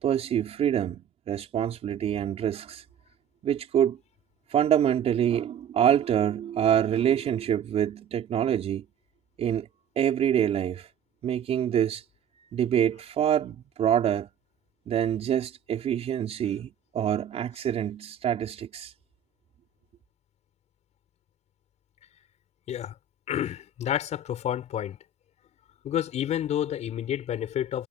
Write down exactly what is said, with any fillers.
perceive freedom, responsibility, and risks, which could fundamentally alter our relationship with technology in everyday life, making this debate far broader than just efficiency or accident statistics. Yeah, that's a profound point. Because even though the immediate benefit of